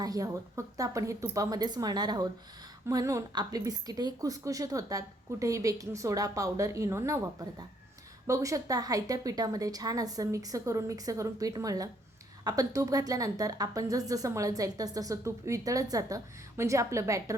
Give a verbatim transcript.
नाही आहोत, फक्त आपण हे तुपामध्येच मळणार आहोत. म्हणून आपली बिस्किटेही खुसखुशीत होतात, कुठेही बेकिंग सोडा, पावडर, इनो न वापरता. बघू शकता हायत्या पिठामध्ये छान असं मिक्स करून मिक्स करून पीठ मळलं. आपण तूप घातल्यानंतर आपण जसं जसं मळत जाईल तसं तसं तूप वितळत जातं, म्हणजे आपलं बॅटर